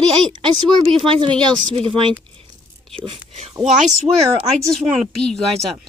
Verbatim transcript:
I, I swear we can find something else we can find. Well, I swear, I just want to beat you guys up.